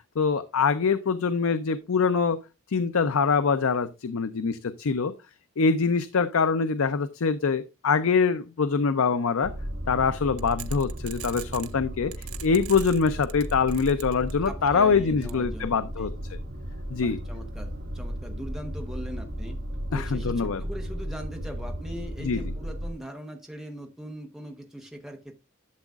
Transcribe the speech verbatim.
তো আগের প্রজন্মের যে পুরানো চিন্তাধারা বা যারা চি মানে জিনিসটা ছিল, এই জিনিসটার কারণে যে দেখা যাচ্ছে যে আগের প্রজন্মের বাবা-মারা তারা আসলে বাধ্য হচ্ছে যে তাদের সন্তানকে এই প্রজন্মের সাথেই তাল মিলিয়ে চলার জন্য খাপ তারাও এই খাইয়ে জিনিসগুলো নেওয়ার দিতে জন্য। বাধ্য জি। হচ্ছে। জি। বাহ! চমৎকার, চমৎকার। দুর্দান্ত বললেন আপনি। তো শেষে ছোট্ট ধন্যবাদ। করে শুধু জানতে চাবো, আপনি এই জি, যে জি। পুরাতন ধারণা ছেড়ে নতুন কোনো কিছু শেখার ক্ষেত